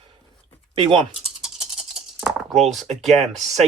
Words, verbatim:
B one. Rolls again. Safe.